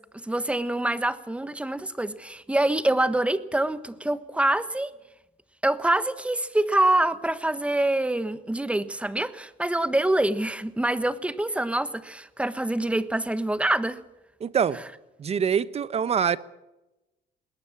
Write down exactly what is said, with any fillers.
você indo mais a fundo, tinha muitas coisas. E aí eu adorei tanto que eu quase... Eu quase quis ficar pra fazer direito, sabia? Mas eu odeio ler. Mas eu fiquei pensando, nossa, eu quero fazer direito pra ser advogada? Então, direito é uma área